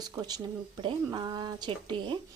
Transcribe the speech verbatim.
తీసుకొచ్చినాం ఇప్పుడే మా చెట్టు